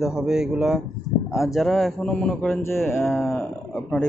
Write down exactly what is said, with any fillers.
হবে এগুলা। আর যারা এখনও মনে করেন যে আপনার